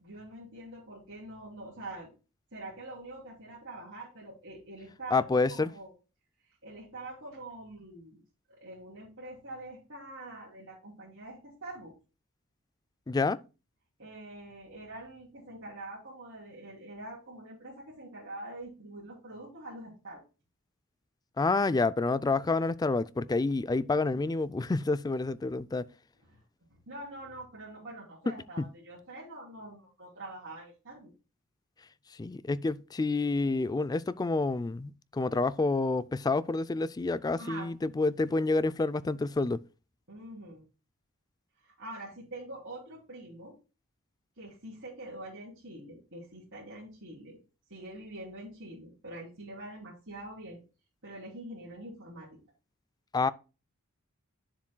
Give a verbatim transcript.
Yo no entiendo por qué no, no, o sea, será que lo único que hacía era trabajar, pero él, él Ah, estaba puede ser. como, él estaba como mm, en una empresa de esta, de la compañía de este Starbucks. ¿Ya? Eh, era el que se encargaba como de, era como una empresa que se encargaba de distribuir los productos a los Starbucks. Ah, ya, pero no trabajaba en el Starbucks, porque ahí, ahí pagan el mínimo, pues, entonces por eso te preguntaba. No, no, no, pero no, bueno, no sé, hasta donde yo sé, no, no, no, no trabajaba en Starbucks. Sí, es que si un, esto como, como trabajo pesado, por decirlo así, acá sí Ajá. te, puede, te pueden llegar a inflar bastante el sueldo. Ujú. Ahora sí tengo otro primo que sí se quedó allá en Chile, que sí está allá en Chile, sigue viviendo en Chile, pero a él sí le va demasiado bien, pero él es ingeniero en informática. Ah,